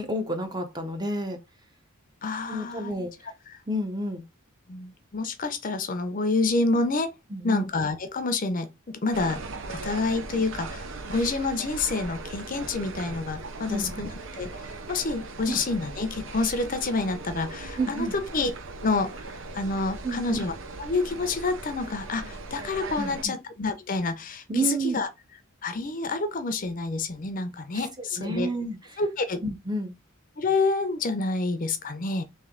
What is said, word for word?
多くなかったので、その多ああ、え、分じゃあうんうん。うん、もしかしたらそのご友人もね、うんうん。なんかあれかもしれない、まだお互いというか、ご友人も人生の経験値みたいのがまだ少なうんうん。くて、もしご自うん。身がね、結婚する立場になったら、あのうんうん。時の、あの、うんうん。彼女はこういう気持ちだったのか、あ、だからこうなっちゃったんだみたいなう気づきん。がありあるかもしれないですよね、なんかね。ですよそれで、ね。気づいてうんうん。るんじゃないですかね。